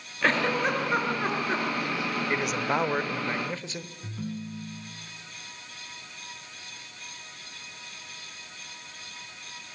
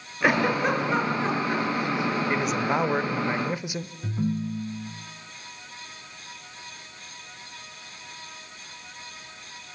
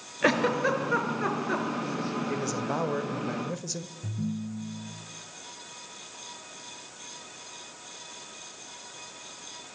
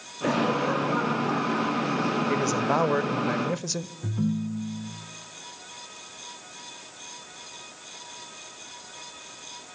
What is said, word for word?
It is embowered in a magnificent